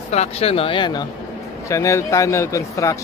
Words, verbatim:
Construction, no? Ayan, no? Channel Tunnel Construction.